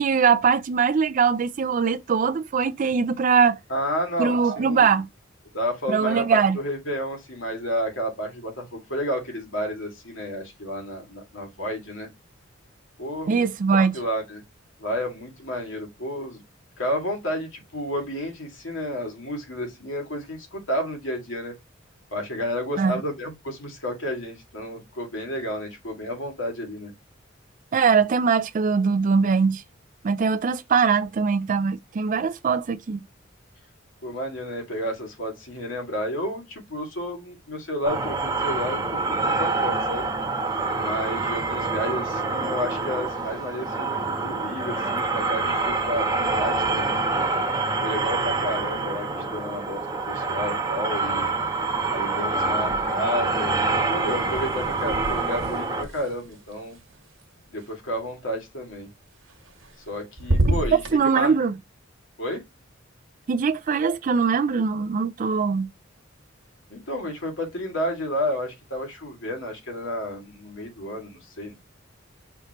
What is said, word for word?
que a parte mais legal desse rolê todo foi ter ido para Ah, não, pro, pro sim. bar, Eu tava para falando o mais da parte do Olegário. Réveillon, assim, mas a- aquela parte de Botafogo foi legal, aqueles bares assim, né? Acho que lá na, na, na Void, né? Pô, muito Isso, top Void. lá, né? Lá é muito maneiro. Pô, ficava à vontade, tipo, o ambiente em si, né? As músicas, assim, é coisa que a gente escutava no dia a dia, né? Eu acho que a galera gostava É. do mesmo gosto musical que a gente, então ficou bem legal, né? A gente ficou bem à vontade ali, né? É, era a temática do, do, do ambiente. Mas tem outras paradas também que tava. Tem várias fotos aqui. Pô, maneiro, né? Pegar essas fotos assim, relembrar. Eu, tipo, eu sou. Meu celular, eu tô com o celular, eu tenho muita foto, sabe? Mas de outras viagens, assim, eu acho que as mais maneiras são no Rio, assim, pra cá que foi pra fantástica, né? Foi legal pra caramba, lá que a gente deu uma volta com o pessoal e tal, e alugamos uma casa, e eu aproveitar pra caramba, um lugar bonito pra caramba, então depois ficar à vontade também. Só que, pô, e Esse tem que não mar... lembro. Oi? Que dia que foi esse que eu não lembro? Não, não tô. Então, a gente foi pra Trindade lá, eu acho que tava chovendo, acho que era na- no meio do ano, não sei.